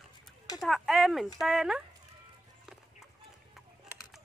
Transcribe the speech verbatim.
Cái thằng em mình tên á.